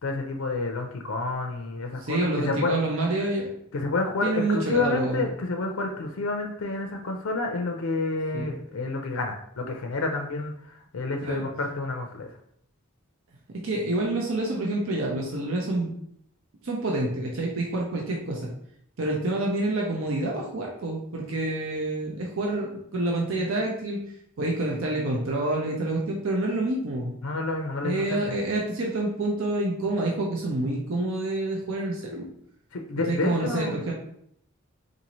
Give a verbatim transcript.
todo ese tipo de Donkey Kong y esas Sí, cosas los que se Donkey Kong, pueden, los Mario que se pueden jugar tienen mucho exclusivamente, catálogo. que se pueden jugar exclusivamente en esas consolas es lo que Sí, es lo que gana, lo que genera también el hecho de claro. comprarte una consola esa. Es que igual no es solo eso, por ejemplo, ya, los celulares son, son potentes, ¿cachai? Podéis jugar cualquier cosa. Pero el tema también es la comodidad para jugar, po, porque es jugar con la pantalla táctil, podéis conectarle controles y toda la cuestión, pero no es lo mismo. No, no es lo mismo, no es la inocencia. Eh, es hasta cierto punto incómodo. Hay juegos que son muy incómodos de, de jugar en el celular. Sí, de, ¿Cachai? de Como, no sé, por hecho, ejemplo.